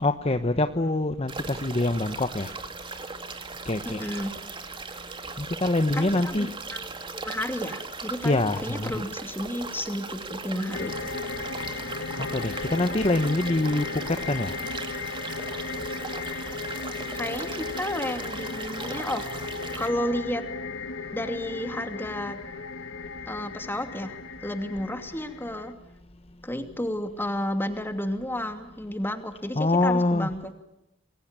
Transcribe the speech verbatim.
Oke, berarti aku nanti kasih ide yang Bangkok ya. Oke, oke. Hmm. Kita landingnya kan nanti lima hari ya. Jadi ya, kayaknya produksi sini sedikit lima hari. Oke deh, kita nanti landingnya di Phuket kan ya? Kayaknya kita landingnya, oh kalau lihat dari harga uh, pesawat ya, lebih murah sih yang ke ke itu uh, Bandara Don Muang yang di Bangkok. Jadi kayak oh. kita harus ke Bangkok.